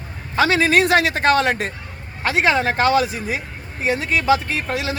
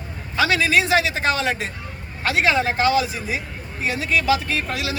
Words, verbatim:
ఆమె నేను ఏం సాయం చేస్తే కావాలంటే అది కదా నాకు కావాల్సింది. ఎందుకు ఈ బతికి ప్రజలు